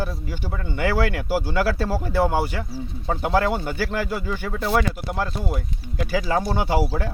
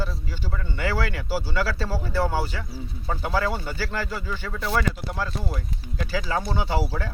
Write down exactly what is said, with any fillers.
Distributor નહીં હોય ને તો જુનાગઢથી મોકલી દેવામાં આવશે, પણ તમારે એવું નજીકના જો ડિસ્ટ્રીબ્યુટર હોય ને તો તમારે શું હોય કે ઠેઠ લાંબુ ન થવું પડે.